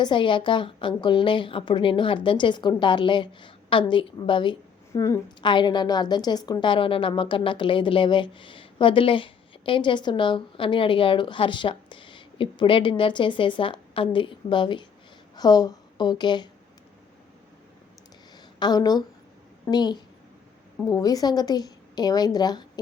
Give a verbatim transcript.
అయ్యాక అంకుల్నే అప్పుడు నిన్ను అర్థం చేసుకుంటారులే అంది భవి. ఆయన నన్ను అర్థం చేసుకుంటారు అన్న నమ్మకం నాకు లేదులేవే. వదిలే. ఏం చేస్తున్నావు అని అడిగాడు హర్ష. ఇప్పుడే డిన్నర్ చేసేసా అంది భవి. హో ఓకే. అవును నీ మూవీ సంగతి ఏమైందిరా?